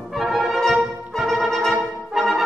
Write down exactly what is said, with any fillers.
(no speech)